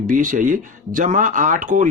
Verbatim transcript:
बीस है ये, जमा आठ को